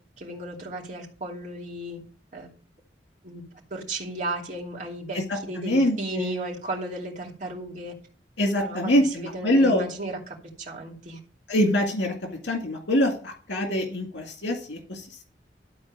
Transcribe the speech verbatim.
Che vengono trovati al collo di ehm, mhmm, attorcigliati ai m ai becchi dei delfini o Esattamente. al collo delle tartarughe. Sono a volte si Esattamente, ma vedono delle quello immagini raccapriccianti. E immagini raccapriccianti, ma quello accade in qualsiasi ecosistema.